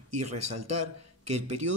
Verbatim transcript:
y resaltar que el periodo